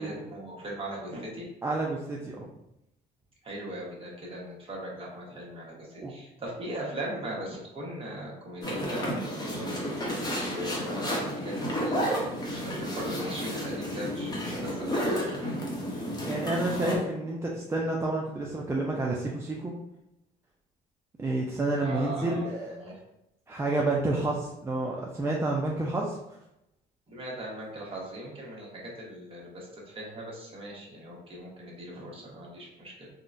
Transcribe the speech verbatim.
اسمه فيلم على جثتي. على جثتي اه. حلو أوي ده، كده نتفرج لأحمد حلمي على جثتي. و- طب في أفلام بس تكون آه، كوميدية يعني، الشيخ سليم ده مش مش ألذ حاجة. يعني انا شايف ان انت تستنى، طبعا كنت لسه بكلمك على سيكو سيكو، إيه تستنى لما ينزل. آه ماشي. حاجة بنك الحظ، لو سمعت عن بنك الحظ. سمعت عن بنك الحظ، يمكن من الحاجات اللي بستتفهها، بس ماشي يعني، أوكي ممكن نديله فرصة، ما عنديش مشكلة.